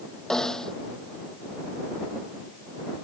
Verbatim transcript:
(no speech)